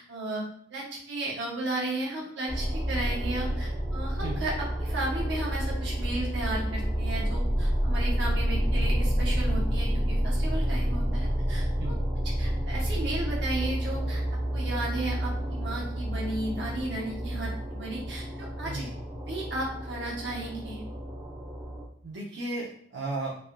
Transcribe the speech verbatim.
Lunch पे अ, बुला रही है, हम लंच भी कराएँगे, या अ, हम घर अपनी फैमिली में हम ऐसा कुछ मील तैयार करते हैं जो हमारी फैमिली में के लिए स्पेशल होती है क्योंकि फेस्टिवल टाइम होता है। तो कुछ ऐसी मील बताइए जो आपको याद है आपकी माँ की बनी, दादी-नानी के हाथ की बनी, जो आज भी आप खाना चाहेंगे? देखिए अ